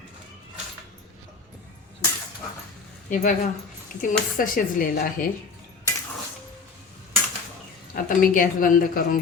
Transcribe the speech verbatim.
हे बघा किती मस्त शिजलेलं आहे. आता मी गॅस बंद करून